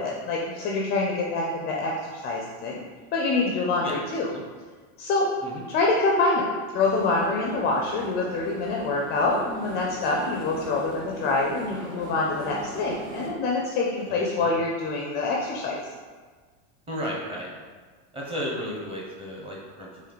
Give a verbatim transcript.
it. Like you said, you're trying to get back into exercising, but you need to do Yeah. laundry too. So Mhm. try to combine them. Throw the laundry in the washer, do a thirty minute workout, and when that's done, you go throw them in the dryer and you can move on to the next thing. And then it's taking place while you're doing the exercise. Right, right. That's a really good way to, like, approach it, to